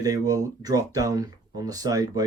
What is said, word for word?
They will drop down on the side by